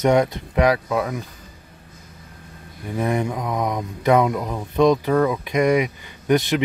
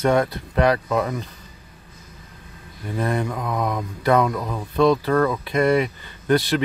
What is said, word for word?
set back button, and then um, down to oil filter. Okay, this should be